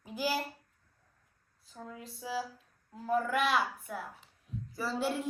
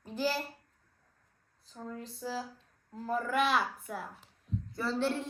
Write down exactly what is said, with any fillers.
Bir de sonuncusu Morata. Gönderildi.